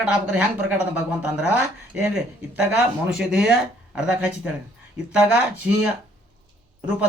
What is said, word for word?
ಆಗ್ಬೇಕ್ರೆ ಹೆಂಗೆ ಪ್ರಕಟ ಅದ ಭಗವಂತ ಅಂದ್ರೆ ಏನ್ರಿ ಇತ್ತಾಗ ಮನುಷ್ಯ ದೇಹ ಅರ್ಧ ಕಚ್ಚಿತಾಳೆ, ಇತ್ತಾಗ ಸಿಂಹ ರೂಪ